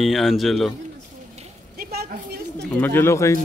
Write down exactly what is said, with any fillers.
Ni Angelo. Mag-hello kayo.